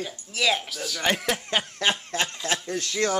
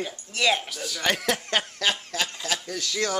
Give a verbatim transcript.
Yes. That's right. She